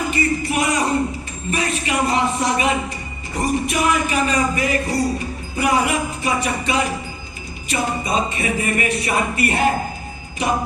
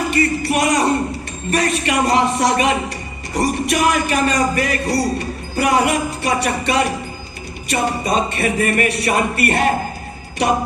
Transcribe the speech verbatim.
की ज्वाला हूँ, विष का महासागर, भूचाल का मैं वेग हूँ, प्रारब्ध का चक्कर। जब तक हृदय में शांति है तब